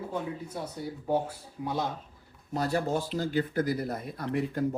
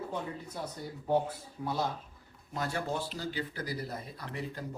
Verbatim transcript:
क्वालिटीचा असं एक बॉक्स मला माझ्या बॉसनं गिफ्ट दिलेला आहे, अमेरिकन बॉक्स.